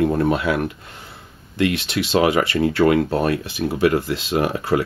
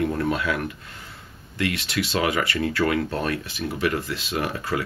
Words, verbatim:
one in my hand. These two sides are actually joined by a single bit of this uh, acrylic